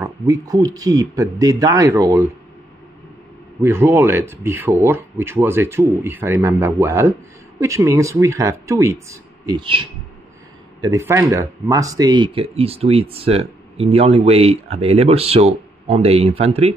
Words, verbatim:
we could keep the die roll we rolled before, which was a two if I remember well, which means we have two hits each. The defender must take his two hits uh, in the only way available, so on the infantry,